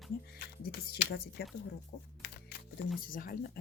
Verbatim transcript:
липня дві тисячі двадцять п'ятого року. Подивимося загальну